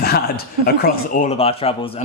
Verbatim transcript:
bad across all of our travels. And